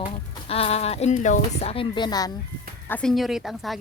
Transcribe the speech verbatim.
uh, in-law sa aking binan, uh, senyorita ang saging.